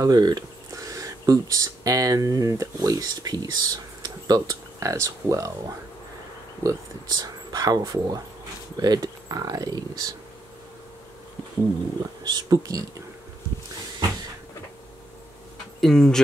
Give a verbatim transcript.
colored boots and waist piece, belt as well, with its powerful red eyes. Ooh, spooky. Enjoy.